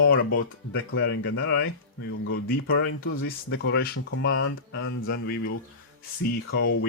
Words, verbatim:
more about declaring an array. We will go deeper into this declaration command, and then we will see how we